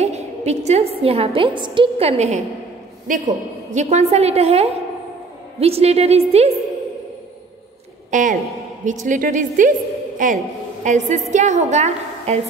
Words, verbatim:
Pictures यहाँ पे stick करने हैं। देखो ये कौन सा लेटर है? विच letter is this? L. Which letter is this? L. L से क्या होगा? एल